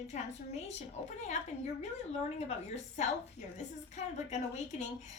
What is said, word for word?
transformation, opening up, and you're really learning about yourself here. This is kind of like an awakening